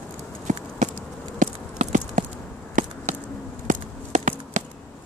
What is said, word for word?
(no speech)